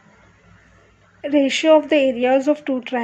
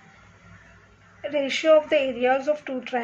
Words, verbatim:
Ratio of the areas of two triangles.